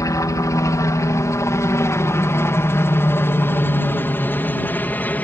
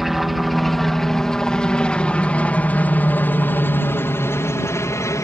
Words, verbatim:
(no speech)